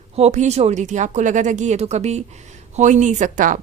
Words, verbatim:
hope ही छोड़ दी थी, आपको लगा था कि ये तो कभी हो ही नहीं सकता,